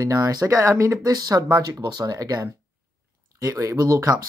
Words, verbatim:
Nice. Again, I mean, if this had Magic Bus on it, again, it, it will look absolutely